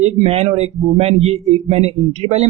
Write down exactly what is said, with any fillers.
एक मैन और एक वुमेन, ये एक मैंने एंट्री पहले